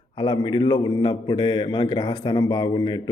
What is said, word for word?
అలా మిడిల్‌లో ఉన్నప్పుడే మన గ్రహస్థానం బాగున్నట్టు.